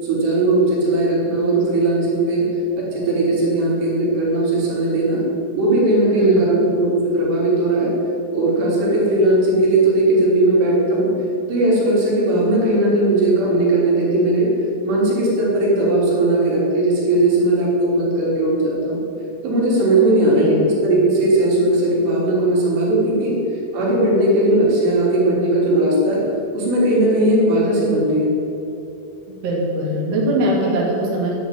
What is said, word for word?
सुचारू रूप से चलाए रखना और फ्रीलांसिंग पे अच्छे तरीके से ध्यान केंद्रित करना, उसे समय देना, वो भी कहीं न कहीं नकारात्मक रूप से प्रभावित हो रहा है। और ख़ास करके फ्रीलांसिंग के लिए तो देखिए जब भी मैं बैठता हूँ, तो ये असुरक्षा की भावना कहीं न कहीं मुझे काम नहीं करने देती। मेरे मानसिक स्तर पर एक दबाव सा बना के रखती है, जिसकी वज़ह से मैं लैपटॉप बंद करके उठ जाता हूँ। तो मुझे समझ में नहीं आ रहा कि किस तरीके से इस असुरक्षा की भावना को मैं सँभालूँ, क्योंकि आगे बढ़ने के जो लक्ष्य है, आगे बढ़ने का जो रास्ता है, उसमें कहीं न कहीं एक बाधा सी बन रही है। बिल्कुल, बिल्कुल मैं आपकी बातों को समझ